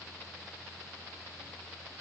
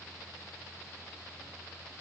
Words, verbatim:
(no speech)